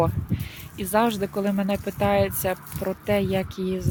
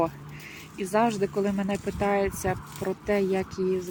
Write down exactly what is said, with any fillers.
І завжди, коли мене питаються про те, як її